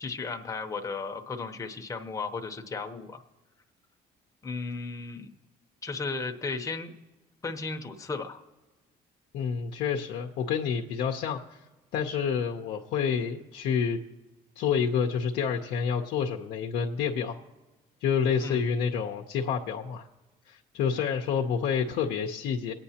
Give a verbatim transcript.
继续安排我的各种学习项目啊，或者是家务啊。嗯，就是得先分清主次吧。嗯，确实，我跟你比较像，但是我会去做一个就是第二天要做什么的一个列表，就类似于嗯那种计划表嘛。就虽然说不会特别细节，